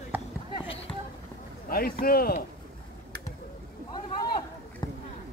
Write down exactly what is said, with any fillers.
나이스.